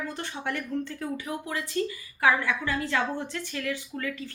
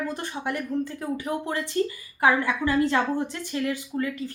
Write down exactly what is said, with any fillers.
মতো সকালে ঘুম থেকে উঠেও পড়েছি, কারণ এখন আমি যাব হচ্ছে ছেলের স্কুলে টিফিন